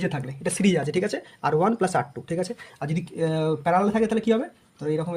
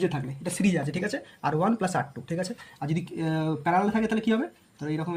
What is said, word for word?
যে থাকলে এটা সিরিজ আছে, ঠিক আছে, আর ওয়ান প্লাস আর টু, ঠিক আছে। আর যদি প্যারালাল থাকে তাহলে কী হবে, তো এইরকম